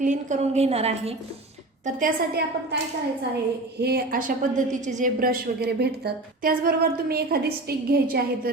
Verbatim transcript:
Clean करून घेणार आहे. तर त्यासाठी आपण काय करायचं आहे, हे अशा पद्धतीचे जे ब्रश वगैरे भेटतात त्याचबरोबर तुम्ही एखादी स्टिक घ्यायची आहे. तर